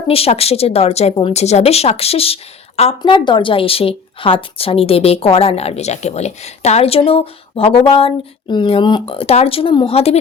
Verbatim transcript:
আপনি সাকসেসের দরজায় পৌঁছে যাবে, সাকসেস আপনার দরজায় এসে হাত ছানি দেবে, কড়া নাড়বে যাকে বলে। তার জন্য ভগবান, তার জন্য মহাদেবের